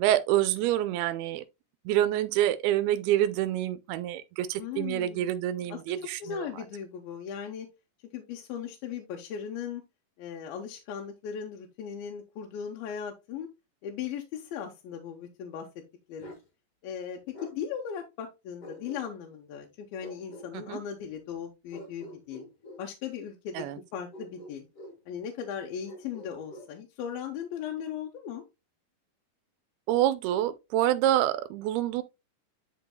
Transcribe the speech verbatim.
Ve özlüyorum yani. Bir an önce evime geri döneyim, hani, göç ettiğim yere Hımm. geri döneyim Aslında diye çok düşünüyorum güzel bir artık. duygu bu. Yani, çünkü biz sonuçta bir başarının, eee, alışkanlıkların, rutininin, kurduğun hayatın, eee, belirtisi aslında bu bütün bahsettiklerin. Eee, peki dil olarak baktığında, dil anlamında çünkü, hani, Hı insanın hı. ana dili, doğup büyüdüğü bir dil, başka bir ülkedeki Evet. farklı bir dil, hani, ne kadar eğitim de olsa hiç zorlandığın dönemler oldu mu? Oldu. Bu arada bulunduğum